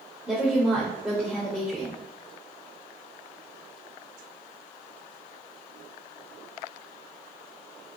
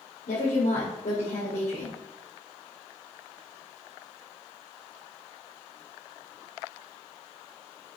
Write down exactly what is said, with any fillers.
Never you mind, wrote the hand of Adrian.